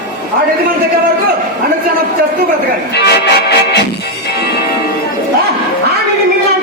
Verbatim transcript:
ఆ యజమాని దగ్గర వరకు అనుక్షణం చేస్తూ బ్రతకాలి.